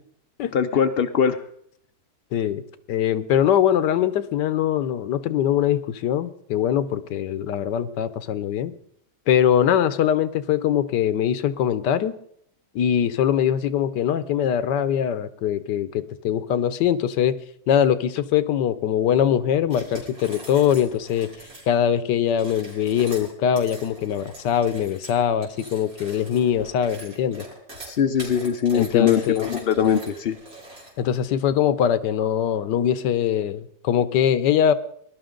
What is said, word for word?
Tal cual, tal cual. Sí, eh, pero no, bueno, realmente al final no, no, no terminó en una discusión, que bueno, porque la verdad lo estaba pasando bien. Pero nada, solamente fue como que me hizo el comentario y solo me dijo así como que no, es que me da rabia que, que, que te esté buscando así. Entonces, nada, lo que hizo fue como, como buena mujer marcar su territorio. Entonces, cada vez que ella me veía, me buscaba, ella como que me abrazaba y me besaba, así como que él es mío, ¿sabes? ¿Me entiendes? Sí, sí, sí, sí, sí, entiendo, entiendo Entonces... completamente, sí. Entonces así fue como para que no, no hubiese, como que ella